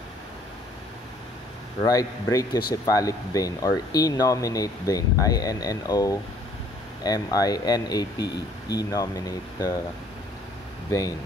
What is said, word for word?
right brachiocephalic vein or innominate vein, I N N O M I N A T E, innominate uh, vein.